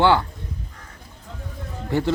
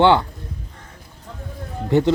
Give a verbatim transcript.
বাহ ভেতরে